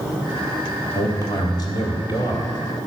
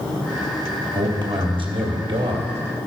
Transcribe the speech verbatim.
Old plans never die.